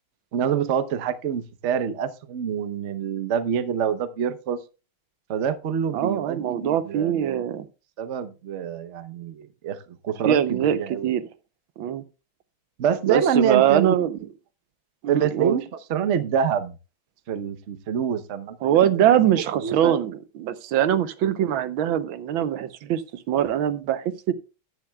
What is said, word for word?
لازم تقعد تتحكم في سعر الأسهم، وإن ال- ده بيغلى وده بيرخص. فده كله اه اه بيؤدي الموضوع فيه ل- لسبب آه، يعني فيه خسارات أجزاء كبيرة أوي. كتير. مم. بس دايما بس ال- ال- فأنا اللي مم، تلاقيه قول. مش خسران الذهب في ال- في الفلوس. أما أنت هو خليك الدهب ماسك مش فلوسك. خسران، بس أنا مشكلتي مع الدهب إن أنا ما بحسوش استثمار، أنا بحس